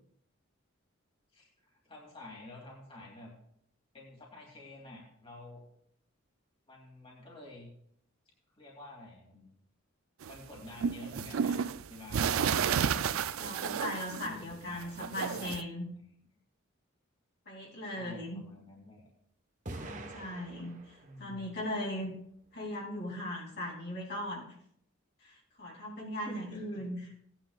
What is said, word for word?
ทำสายเราทำสายแบบเป็นซัพพลายเชนน่ะเรามันมันก็เลยเรียกว่าอะไรมันกดดันเยอะเหมือนกันเวลาสายเราสายเดียวกันซัพพลายเชนไปเลยใช่ตอนนี้ก็เลยพยายามอยู่ห่างสายนี้ไว้ก่อนขอทำเป็นงานอย่างอื่น